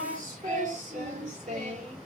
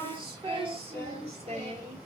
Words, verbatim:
suspicious thing.